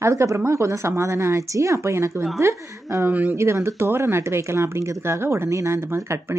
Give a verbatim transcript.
அதுக்கப்புறமா கொஞ்சம் சமாதானம் ஆச்சு. அப்போ எனக்கு வந்து இதை வந்து தோரை நட்டு வைக்கலாம் அப்படிங்கிறதுக்காக உடனே நான் இந்த மாதிரி கட் பண்ணி